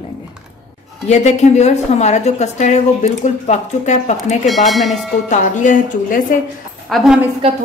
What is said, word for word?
ये देखें व्यूअर्स, हमारा जो कस्टर्ड है वो बिल्कुल पक चुका है। पकने के बाद मैंने इसको उतार लिया है चूल्हे से। अब हम इसका